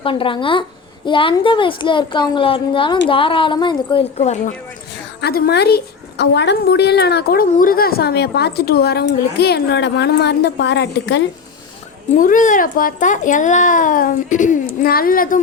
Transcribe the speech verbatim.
பண்ணுறாங்க. எந்த வயசில் இருக்கவங்களா இருந்தாலும் தாராளமாக இந்த கோயிலுக்கு வரலாம். அது மாதிரி உடம்பு முடியலைன்னா கூட முருகசாமியை பார்த்துட்டு வரவங்களுக்கு என்னோடய மனமார்ந்த பாராட்டுக்கள். முருகரை பார்த்தா எல்லா நல்லதும்